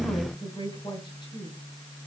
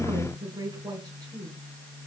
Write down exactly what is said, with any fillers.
Oh, it's a great white tree.